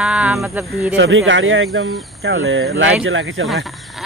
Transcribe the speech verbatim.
हाँ मतलब धीरे सभी गाड़ियाँ एकदम क्या बोले लाइट जला के चल रहा है।